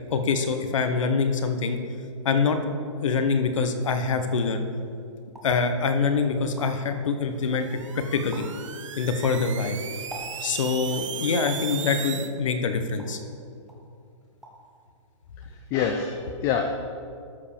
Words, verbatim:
Okay, so if I am learning something, I'm not learning because I have to learn. uh, I'm learning because I have to implement it practically in the further life. So yeah, I think that will make the difference. Yes, yeah.